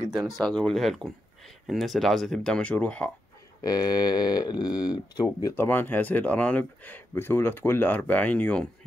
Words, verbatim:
جدا لسه عايز اقولها لكم. الناس اللي عايزه تبدا مشروعها آه طبعا هذه الارانب بتولد كل أربعين يوم.